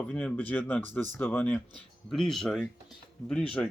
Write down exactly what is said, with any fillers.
powinien być jednak zdecydowanie bliżej, bliżej